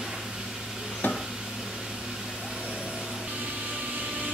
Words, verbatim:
(no speech)